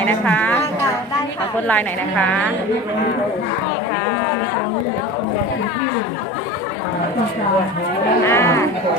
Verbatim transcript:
นะคะขอคนไลน์หน่อยนะคะนี่ค่ะ